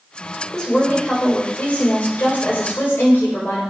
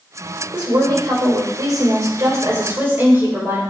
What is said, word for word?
This worthy couple were fleecing us just as a Swiss innkeeper might